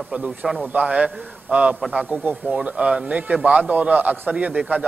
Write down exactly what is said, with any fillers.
प्रदूषण होता है पटाखों को फोड़ने के बाद, और अक्सर ये देखा